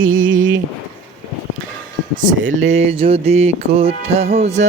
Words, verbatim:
ছেলে যদি কোথাও